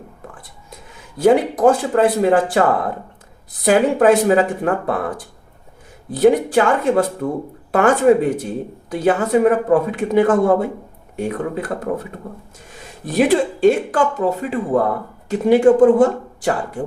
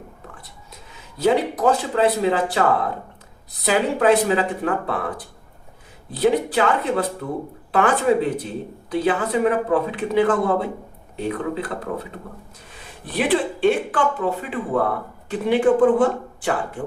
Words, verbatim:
पाँच, यानी cost price मेरा चार, सेलिंग प्राइस मेरा कितना पाँच, यानी चार की वस्तु पाँच में बेची तो यहाँ से मेरा प्रॉफिट कितने का हुआ भाई, एक रुपये का प्रॉफिट हुआ। ये जो एक का प्रॉफिट हुआ कितने के ऊपर हुआ, चार के ऊपर।